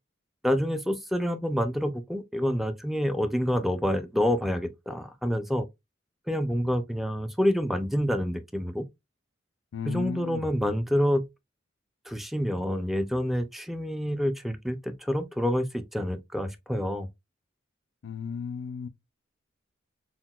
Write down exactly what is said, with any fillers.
나중에 소스를 한번 만들어 보고 '이건 나중에 어딘가 넣어 봐야 넣어 봐야겠다.' 하면서 그냥 뭔가 그냥 소리 좀 만진다는 느낌으로 그 정도로만 음. 만들어 두시면 예전에 취미를 즐길 때처럼 돌아갈 수 있지 않을까 싶어요. 음.